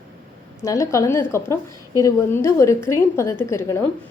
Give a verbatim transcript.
நல்லா கலந்ததுக்கப்புறம் இது வந்து ஒரு க்ரீம் பதத்துக்கு இருக்கணும்.